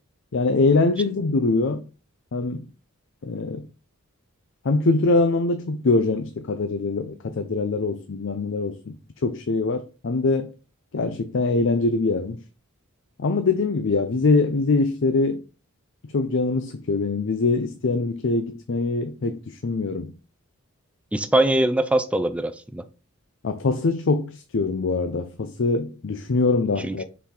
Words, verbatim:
Yani eğlenceli duruyor. Hem e, hem kültürel anlamda çok göreceğim işte katedraller, katedraller olsun, bilmem neler olsun. Birçok şey var. Hem de gerçekten eğlenceli bir yermiş. Ama dediğim gibi ya vize vize işleri çok canımı sıkıyor benim. Vize isteyen ülkeye gitmeyi pek düşünmüyorum. İspanya yerine Fas da olabilir aslında. Ha, Fas'ı çok istiyorum bu arada. Fas'ı düşünüyorum da Çünkü hala.